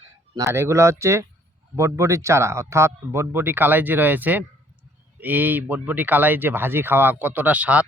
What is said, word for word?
আর এগুলো হচ্ছে বটবটির চারা, অর্থাৎ বটবটি কালাই যে রয়েছে, এই বটবটি কালাই যে ভাজি খাওয়া কতটা স্বাদ